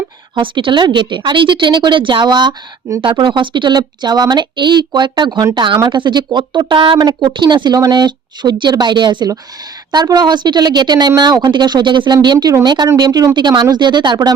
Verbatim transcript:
হসপিটালের গেটে। আর এই যে ট্রেনে করে যাওয়া, তারপরে হসপিটালে যাওয়া, মানে এই কয়েকটা ঘন্টা আমার কাছে যে কতটা মানে কঠিন আছিল, মানে সহ্যের বাইরে আসছিল। তারপরে হসপিটালে গেটে নাইমা ওখান থেকে সোজা গেছিলাম বিএমটি রুমে, কারণ বিএমটি রুম থেকে মানুষ দিয়ে দেয়, তারপরে